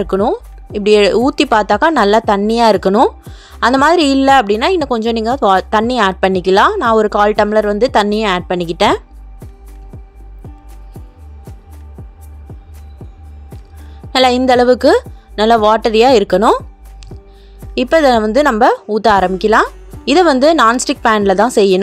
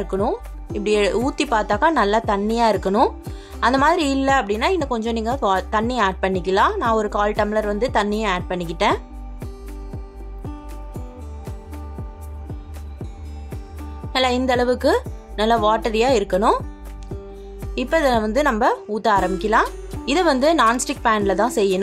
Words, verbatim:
இருக்கணும். இப்படி ஊற்றி பார்த்தாக்கா நல்லா தண்ணியாக இருக்கணும். அந்த மாதிரி இல்லை அப்படின்னா இன்னும் கொஞ்சம் நீங்கள் தண்ணி ஆட் பண்ணிக்கலாம். நான் ஒரு கால் டம்ளர் வந்து தண்ணியை ஆட் பண்ணிக்கிட்டேன். நல்லா இந்த அளவுக்கு நல்லா வாட்டரியாக இருக்கணும். இப்போ இதை வந்து நம்ம ஊற்ற ஆரம்பிக்கலாம். இதை வந்து நான்ஸ்டிக் பேனில் தான் செய்யணும்.